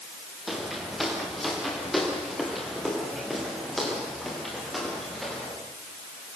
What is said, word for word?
(no speech)